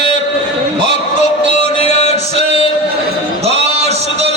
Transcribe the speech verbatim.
বক্তব্য নিয়ে আসছেন দশ